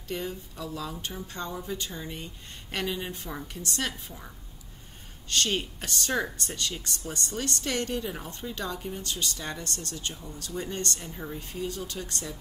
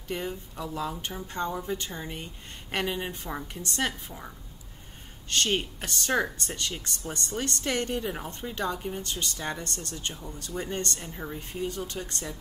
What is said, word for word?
a long-term power of attorney, and an informed consent form. She asserts that she explicitly stated in all three documents her status as a Jehovah's Witness and her refusal to accept